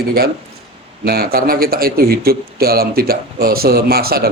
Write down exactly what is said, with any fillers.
gitu kan. Nah, karena kita itu hidup dalam tidak uh, semasa dan